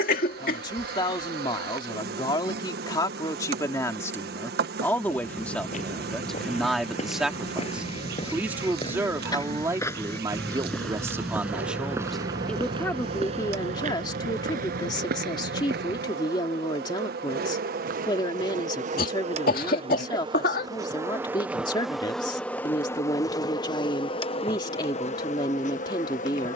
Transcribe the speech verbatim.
On two thousand miles of a garlicky, cockroachy banana steamer, all the way from South America to connive at the sacrifice, please to observe how lightly my guilt rests upon my shoulders. It would probably be unjust to attribute this success chiefly to the young lord's eloquence. Whether a man is a conservative or not himself, I suppose there ought to be conservatives. Who is the one to which I am least able to lend an attentive ear.